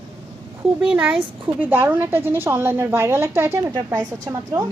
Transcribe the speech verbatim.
খুবই নাইস, খুবই দারুণ একটা জিনিস, অনলাইনের ভাইরাল একটা আইটেম। এটার প্রাইস হচ্ছে মাত্র